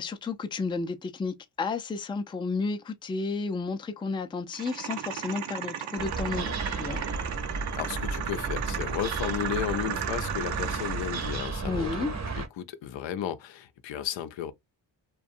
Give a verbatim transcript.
Surtout que tu me donnes des techniques assez simples pour mieux écouter ou montrer qu'on est attentif sans forcément perdre trop de temps non plus, hein. Alors ce que tu peux faire, c'est reformuler en une phrase ce que la personne vient de dire, hein, ça montre que Oui. tu écoutes vraiment. Et puis un simple